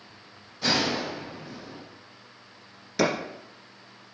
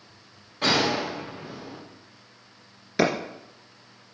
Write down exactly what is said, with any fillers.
(no speech)